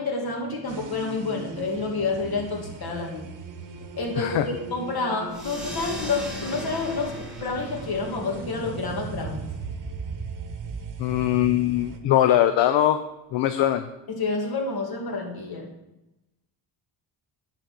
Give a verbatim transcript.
interesaba mucho y tampoco era muy bueno, entonces lo que iba a hacer era intoxicar a la gente. Entonces compraban, tú sabes, los, los, los, los brownies que estuvieron famosos, que eran los gramas brownies. Mm, no, la verdad no, no me suena. Estuvieron súper famosos en Barranquilla.